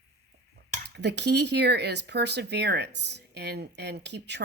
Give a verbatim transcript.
the key here is perseverance and, and keep trying.